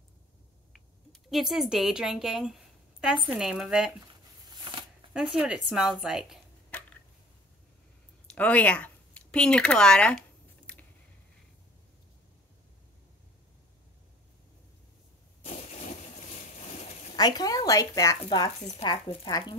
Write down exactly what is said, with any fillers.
It says day drinking. That's the name of it. Let's see what it smells like. Oh yeah, pina colada. I kind of like that boxes packed with packing